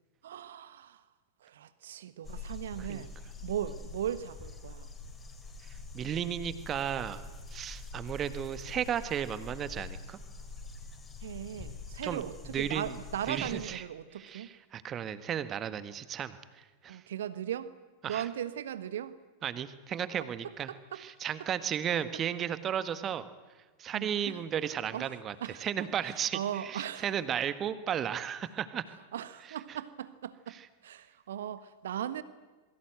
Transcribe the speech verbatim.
그렇지. 너가 사냥을 그러니까. 뭘, 뭘 잡을 거야? 밀림이니까 아무래도 새가 제일 만만하지 않을까? 새. 좀 어떻게 느린, 나, 느린 새. 어떻게? 아, 그러네. 새는 날아다니지, 참. 걔가 느려? 아, 너한텐 새가 느려? 아니, 생각해보니까. 잠깐 지금 비행기에서 떨어져서 사리 분별이 잘 안 가는 것 같아. 새는 빠르지. 어. 새는 날고 빨라. 어, 나는